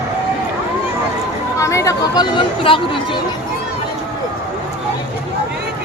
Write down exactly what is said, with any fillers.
আমি এটা কপাল বল পুরা করেছি।